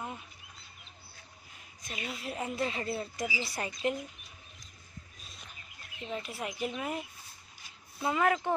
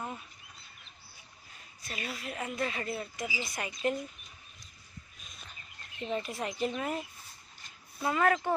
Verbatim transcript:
चलो फिर अंदर खड़ी करते अपनी साइकिल। ये बैठे साइकिल में। मम्मा रुको।